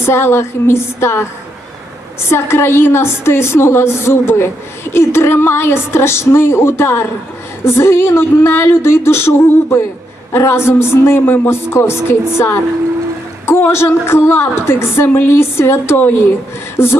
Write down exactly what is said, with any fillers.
селах і містах. Вся країна стиснула зуби і тримає страшний удар. Згинуть нелюди й душогуби, разом з ними московський цар. Кожен клаптик землі святої